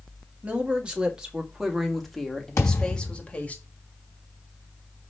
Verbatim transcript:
Milburgh's lips were quivering with fear, and his face was a paste